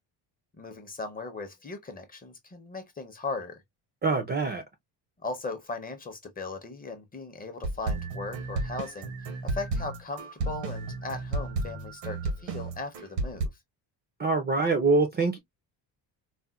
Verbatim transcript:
Moving somewhere with few connections can make things harder. Oh, I bet. Also, financial stability and being able to find work or housing affect how comfortable and at home families start to feel after the move. All right. Well, thank